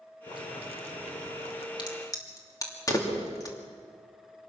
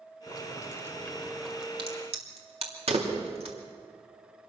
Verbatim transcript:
(no speech)